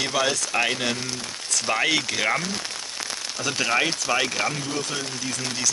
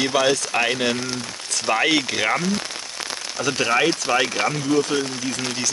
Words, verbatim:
jeweils einen zwei Gramm, also drei zwei Gramm Würfel in diesen, diesen